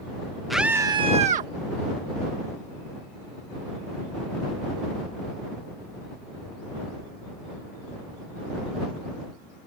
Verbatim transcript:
Ah!